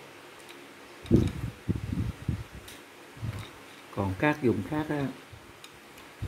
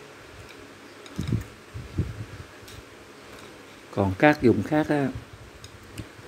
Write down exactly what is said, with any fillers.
Còn các vùng khác á,